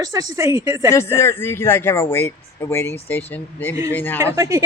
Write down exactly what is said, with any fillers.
There's such a thing as there's, there's, you can like have a wait a waiting station in between the houses.